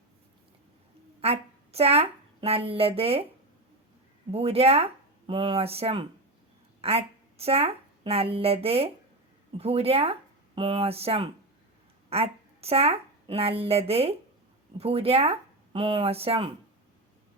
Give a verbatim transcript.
അച്ച നല്ലത്, ബുര മോശം. അച്ച നല്ലത്, ബുര മോശം. അച്ച നല്ലത്, ബുര മോശം.